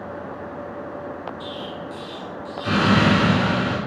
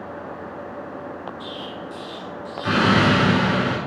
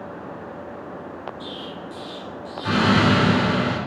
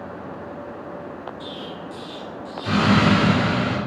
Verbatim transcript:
(no speech)